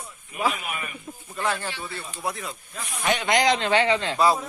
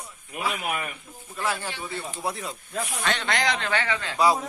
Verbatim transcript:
มึงก็รายงานตัวที่กูบอกที่หนึ่งไปไปครับเนี่ยไปครับเนี่ย